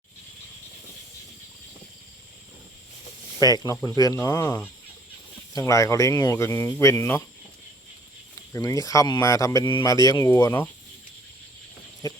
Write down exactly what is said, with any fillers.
แปลกเนาะเพื่อนๆเนาะทั้งหลายเขาเลี้ยงงูกันเว้นเนาะเป็นนี้ค่ำมาทำเป็นมาเลี้ยงวัวเนาะเฮ็ด